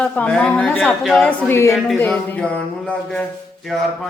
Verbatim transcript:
ਕੰਮ ਆ ਨਾ ਸੱਤ ਵਾਲੇ ਸਰੀਰ ਨੂੰ ਦੇਖਦੇ ਜਾਣ ਨੂੰ ਲੱਗ ਗਿਆ ਚਾਰ